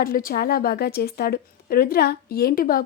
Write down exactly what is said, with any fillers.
అట్లు చాలా బాగా చేస్తాడు. రుద్ర ఏంటి బాబు